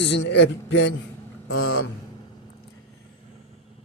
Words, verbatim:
This is an EpiPen. Um,